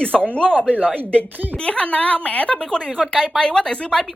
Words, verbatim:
สองรอบเลยเหรอไอเด็กขี้ดีฮะนะแหมถ้าเป็นคนอื่นคนไกลไปว่าแต่ซื้อไม้ปิง